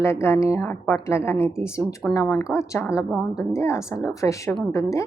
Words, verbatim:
Leg కానీ hot pot లా కానీ తీసి ఉంచుకున్నాం అనుకో చాలా బాగుంటుంది, అసలు ఫ్రెష్గా ఉంటుంది.